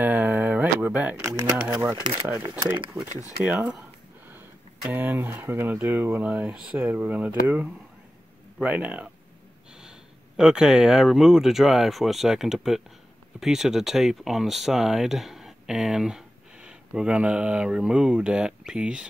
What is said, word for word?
Alright, we're back. We now have our two-sided tape, which is here. And we're going to do what I said we're going to do right now. Okay, I removed the drive for a second to put a piece of the tape on the side. And we're going to uh, remove that piece.